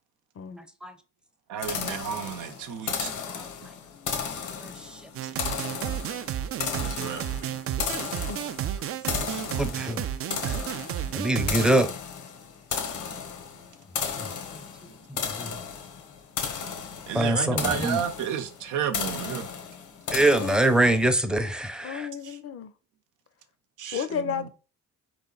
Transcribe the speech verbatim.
Mm. I haven't been home in like two weeks now. What the hell? I need to get up. Is Find it raining by y'all? It's terrible. Yeah, no, it rained yesterday. What did I